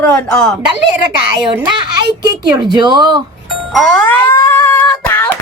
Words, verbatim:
Ron, oh. Dali ra kayo na I kick your jaw. Oh!